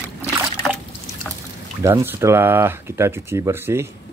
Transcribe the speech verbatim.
Dan setelah kita cuci bersih,